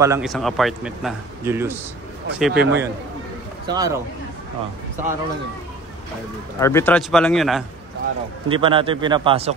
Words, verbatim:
Palang isang apartment na, Julius. Isipin mo yun. Isang araw. Oh. Isang araw lang yun. Arbitrage. Arbitrage pa lang yun ha. Isang araw. Hindi pa natin pinapasok